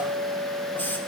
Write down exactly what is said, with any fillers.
(no speech)